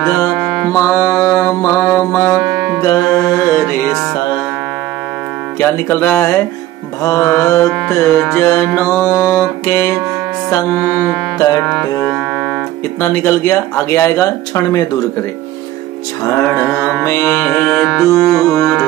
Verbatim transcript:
ग मा मा मा ग रे सा। क्या निकल रहा है? भक्त जनों के संकट, इतना निकल गया। आगे आएगा क्षण में दूर करे, क्षण में दूर